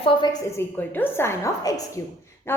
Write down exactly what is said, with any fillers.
f of x is equal to sine of x cube. Now